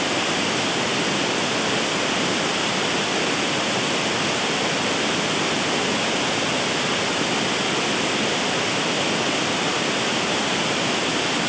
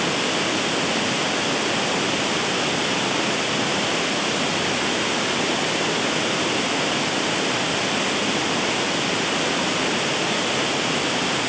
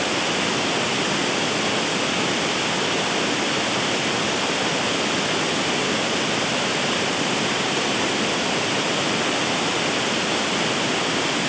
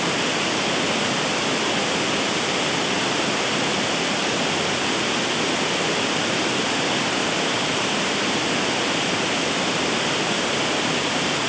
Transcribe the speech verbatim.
(no speech)